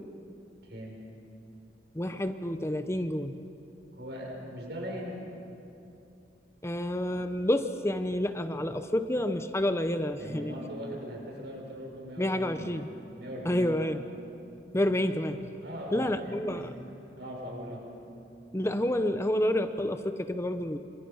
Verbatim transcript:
كام؟ واحد وتلاتين جون. هو مش ده قليل؟ آه بص يعني لا، على افريقيا مش حاجه قليله يعني. برضه واخد الهداف دوري ابطال اوروبا مية حاجه وعشرين. مية واربعين. ايوه ايوه مية واربعين كمان. اه اه لا لا فبقول لك هو يعني. اه فبقول اه لا هو ال... هو دوري ابطال افريقيا كده برضو